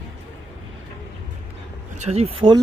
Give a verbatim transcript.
अच्छा जी, फुल